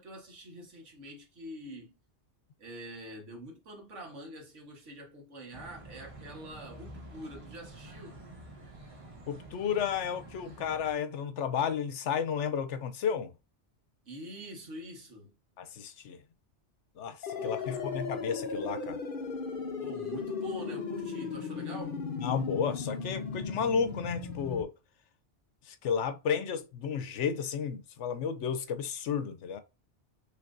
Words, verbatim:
que eu assisti recentemente que é, deu muito pano pra manga, assim, eu gostei de acompanhar, é aquela Ruptura. Tu já assistiu? Ruptura é o que o cara entra no trabalho, ele sai e não lembra o que aconteceu? Isso, isso. Assisti. Nossa, aquilo lá pifou minha cabeça, aquilo lá, cara. Pô, muito bom, né? Eu curti. Tu achou legal? Não, boa. Só que é coisa de maluco, né? Tipo, aquilo lá aprende de um jeito assim, você fala, meu Deus, que absurdo, tá ligado?